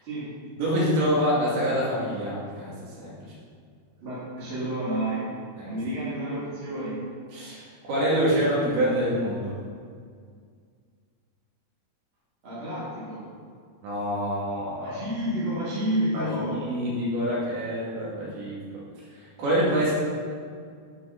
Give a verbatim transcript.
Dove si trova la Sagrada Famiglia? Eh, questa è semplice. Barcellona, vai. Eh, Non mi sì. dica nemmeno le opzioni. Qual è l'oceano più grande del mondo? Atlantico. No, Pacifico, Pacifico. Pacifico, Rachele, il Pacifico. Qual è il paese?